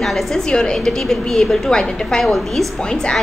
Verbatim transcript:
analysis, your entity will be able to identify all these points and